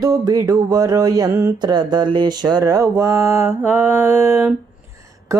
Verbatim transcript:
ಬಿಡುವರೋ ಯಂತ್ರದಲ್ಲಿ ಶರವ